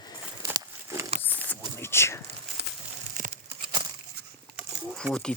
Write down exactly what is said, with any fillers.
Сволич. Вот и